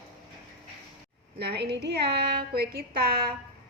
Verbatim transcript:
Nah, ini dia kue kita.